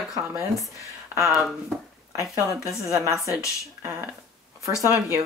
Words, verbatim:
comments. Um, I feel that this is a message uh, for some of you